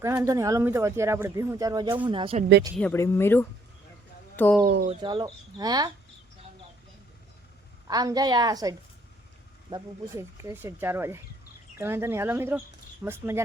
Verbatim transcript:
કંઈ વાંધો નહીં. હાલો મિત્રો અત્યારે આપણે ભીહું ચારવા જવું ને આ સાઈડ બેઠી આપણે મીરું. તો ચાલો. હા આમ જાય આ સાઈડ. બાપુ પૂછે કે સાઈડ ચારવા જાય. કંઈ વાંધો નહીં. હાલો મિત્રો મસ્ત મજા